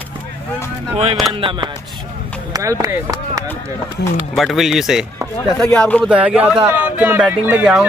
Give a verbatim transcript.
We win the match. Well played. Well played. What will you say? जैसा कि आपको बताया गया था कि मैं बैटिंग में गया हूँ